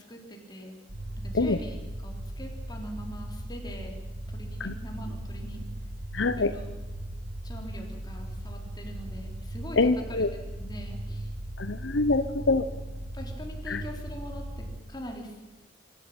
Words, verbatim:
作ってて、なんかジュエリーとかをつけっぱなまま素手で鶏に生の鶏にはいろいろ調味料とか触ってるのですごいえ叩かれてえ、るんで、やっああ、なるほど。ぱり人に提供するものってかなり